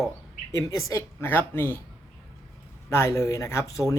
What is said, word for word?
เอ็ม เอส เอ็กซ์ นะครับนี่ได้เลยนะครับโซน